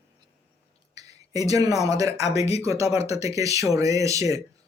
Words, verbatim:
এই জন্য আমাদের আবেগী কথাবার্তা থেকে সরে এসে